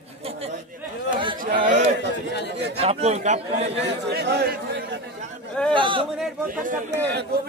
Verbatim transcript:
Kapul, kapul. Eh, dua menit podcast kapul.